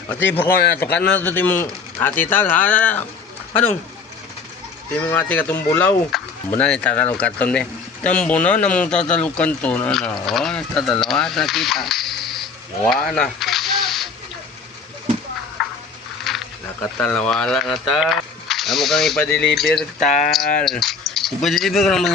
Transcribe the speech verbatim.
Pati pa ko na ito. Kano na ito timong ati tal? Ha? Anong? Timong ati katong bulaw. Muna ni tatalog katon eh. Tambo na namang tatalog kanto na na. O, tatalawa. Nakita. Wala. Nakatal na wala na ta. Amo kang ipa-deliver tal. Ipa-deliver ko naman.